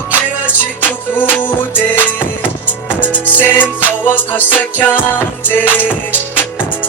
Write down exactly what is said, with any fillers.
Sem hava kasa kendi